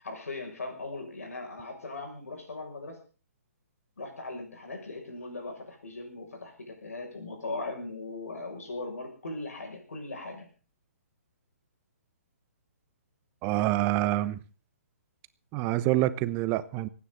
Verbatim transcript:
حرفيا فاهم. اول يعني انا أنا قعدت ثانويه عامه ما بروحش طبعا المدرسه. رحت على الامتحانات لقيت المول ده بقى فتح فيه جيم وفتح فيه كافيهات ومطاعم و- وسوبر ماركت، كل حاجه كل حاجه. آه عايز اقول لك ان لا،